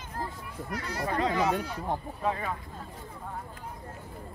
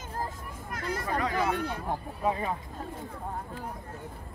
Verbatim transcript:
那你们起跑不该呀。